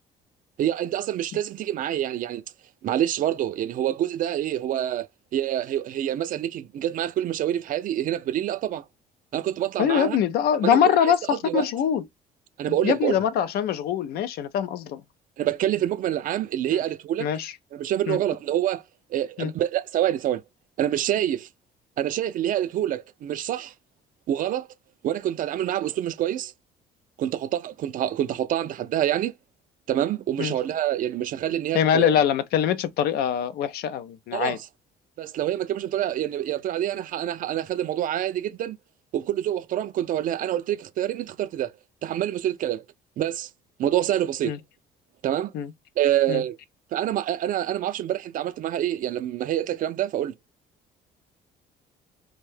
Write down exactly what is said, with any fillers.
هي انت اصلا مش لازم تيجي معايا يعني يعني معلش برضه يعني هو الجزء ده ايه هو هي هي, هي مثلا نيكي جت معايا في كل مشاويري في حياتي هنا في برلين؟ لا طبعا. انا كنت بطلع ايوه يا معاها ابني، ده لما ده انا كنت مره عايز بس اقضي عشان وقت. مشغول. انا بقول يا لك ابني بقول ده لك مره عشان مشغول، ماشي انا فاهم قصدك. انا بتكلم في المجمل العام اللي هي مم. قالته لك. ماشي. انا مش شايف انه مم. غلط ان هو آه، مم. ب- لا ثواني ثواني. انا مش شايف. انا شايف اللي هي قالته لك مش صح وغلط. وانا كنت هتعامل معاها باسلوب مش كويس. كنت احطها كنت ه- كنت احطها عند حدها يعني. تمام. ومش مم. هقول لها يعني مش هخلي ان هي هي ما تبقى. لا لا ما اتكلمتش بطريقه وحشه قوي، يعني عادي. خلاص. بس لو هي ما كانتش بطريقه يعني يعني بطريقه عاديه انا ح- انا ح- انا هخلي الموضوع عادي جدا. وبكل ذوق واحترام كنت هقول لها انا قلت لك اختياري ان انت اخترت ده. تحملي مسؤوليه كلامك بس. موضوع سهل وبسيط. مم. تمام. مم. مم. آه. فانا ما انا انا ما اعرفش امبارح انت عملت معاها ايه يعني لما هي قالت لك الكلام ده فقول لي.